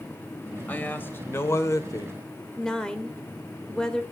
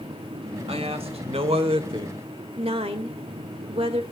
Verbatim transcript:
I asked no other thing. Nine. Whether